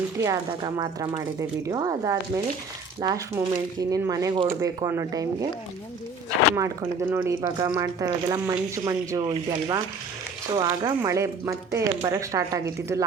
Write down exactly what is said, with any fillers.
Entry ಆದಾಗ ಮಾತ್ರ ಮಾಡಿದೆ ವಿಡಿಯೋ. ಅದಾದಮೇಲೆ ಲಾಸ್ಟ್ ಮೂಮೆಂಟ್ ಇನ್ನೇನು ಮನೆಗೆ ಓಡಬೇಕು ಅನ್ನೋ ಟೈಮ್ಗೆ ಮಾಡ್ಕೊಂಡಿದ್ದು. ನೋಡಿ ಇವಾಗ ಮಾಡ್ತಾ ಇರೋದೆಲ್ಲ ಮಂಜು ಮಂಜು ಇದೆಯಲ್ವಾ, ಸೊ ಆಗ ಮಳೆ ಮತ್ತೆ ಬರೋಕ್ಕೆ ಸ್ಟಾರ್ಟ್ ಆಗಿದ್ದಿದ್ದು.